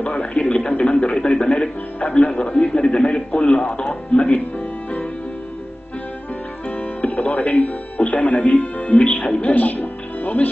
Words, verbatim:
القرار الاخير اللي كان بمنزل رئيس نادي الزمالك ابلغ رئيس نادي الزمالك كل اعضاء مجلس الاداره ان اسامه نبيل مش هيكون موجود.